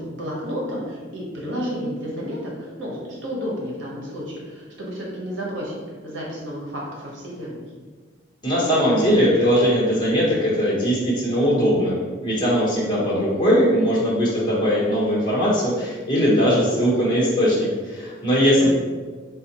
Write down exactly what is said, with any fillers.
блокнотом и приложением для заметок, ну, что удобнее в данном случае, чтобы все-таки не забросить запись новых фактов о Вселенной? На самом деле приложение для заметок это действительно удобно, ведь оно всегда под рукой, можно быстро добавить новую информацию или даже ссылку на источник. Но если